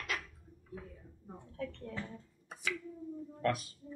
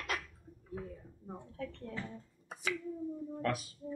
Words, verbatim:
Yeah, non. Très Pierre. Passe.